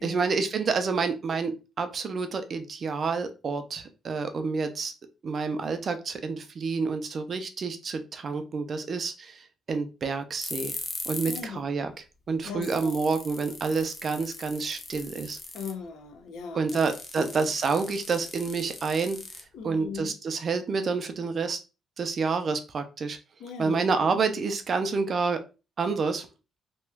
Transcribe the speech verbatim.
Ich meine, ich finde also mein mein absoluter Idealort, äh, um jetzt meinem Alltag zu entfliehen und so richtig zu tanken, das ist 'n Bergsee und mit Mhm. Kajak und früh am Mhm. Morgen, wenn alles ganz, ganz still ist. Ah, ja, Und da da da sauge ich das in mich ein und das Mhm. das hält mir dann für den Rest des Jahres praktisch. Weil Ja. meine Arbeit, die ist ganz und gar anders.